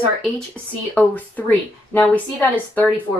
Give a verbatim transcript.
Our H C O three. Now we see that as thirty-four